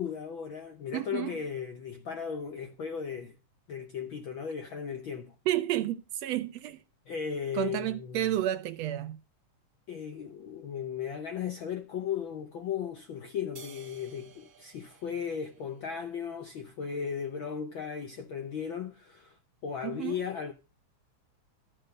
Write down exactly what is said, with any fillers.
ahora, mirá todo lo Ujú. que dispara un- el juego de, del tiempito, ¿no? De viajar en el tiempo. Sí. Eh, Contame qué duda te queda. eh, me, me dan ganas de saber cómo, cómo surgieron, de, de- si fue espontáneo, si fue de bronca y se prendieron, o Ujú. había